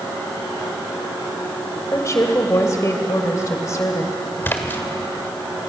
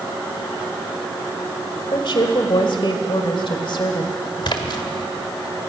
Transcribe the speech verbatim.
Her cheerful voice gave orders to the servant.